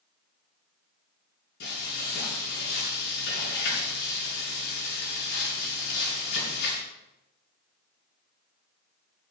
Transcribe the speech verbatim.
(no speech)